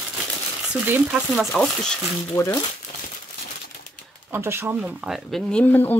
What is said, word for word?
zu dem passen, was aufgeschrieben wurde. Und da schauen wir mal. Wir nehmen